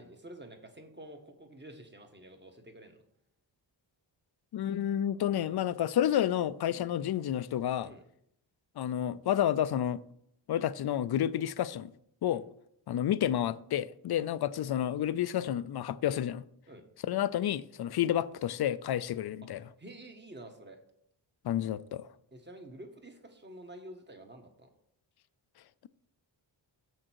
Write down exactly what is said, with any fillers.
それぞれなんか専攻をここ重視してますみたいなことを教えてくれるの？うーんとね、まあなんかそれぞれの会社の人事の人が、あの、わざわざその、俺たちのグループディスカッションを、あの、見て回って、で、なおかつそのグループディスカッション、まあ発表するじゃん。うん。それの後に、そのフィードバックとして返してくれるみたいなへえ、いいな、それ。感じだった。え、ちなみにグループディスカッションの内容自体は何だったの？